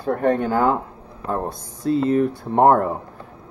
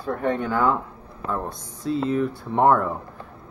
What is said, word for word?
for hanging out. I will see you tomorrow.